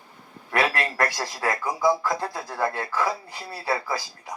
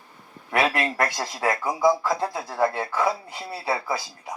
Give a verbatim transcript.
웰빙 백 세 시대 건강 콘텐츠 제작에 큰 힘이 될 것입니다.